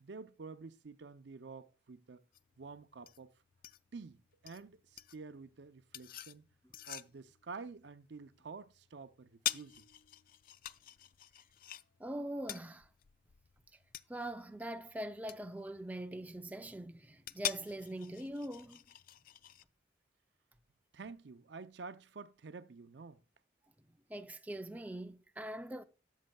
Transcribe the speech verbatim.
They would probably sit on the rock with a warm cup of tea and stare with a reflection of the sky until thoughts stop refusing. Oh, wow, that felt like a whole meditation session just listening to you. Thank you. I charge for therapy, you know. Excuse me, I'm the